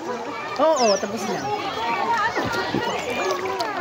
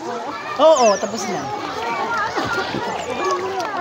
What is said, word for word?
Oo, tapos na.